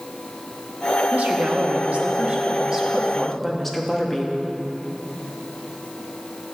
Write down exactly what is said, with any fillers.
Mister Galloway was the first choice put forth by Mister Butterby.